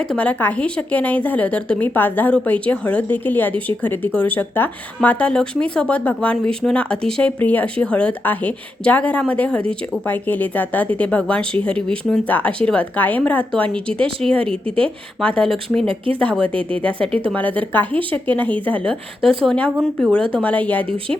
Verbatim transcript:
तुम्हाला काही शक्य नाही झालं तर तुम्ही पाच दहा रुपयाची हळद देखील या दिवशी खरेदी करू शकता। माता लक्ष्मीसोबत भगवान विष्णूंना अतिशय प्रिय अशी हळद आहे। ज्या घरामध्ये हळदीचे उपाय केले जातात तिथे भगवान श्रीहरी विष्णूंचा आशीर्वाद कायम राहतो आणि जिथे श्रीहरी तिथे माता लक्ष्मी नक्कीच धावत येते। त्यासाठी तुम्हाला जर काही शक्य नाही झालं तर सोन्याहून पिवळं तुम्हाला या दिवशी